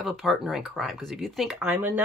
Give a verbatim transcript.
have a partner in crime. Because if you think I'm enough,